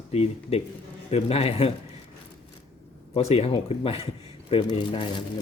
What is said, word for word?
ดีเด็กเติมได้ ป.สี่ ห้า หก ขึ้นไปเติมเองได้ครับ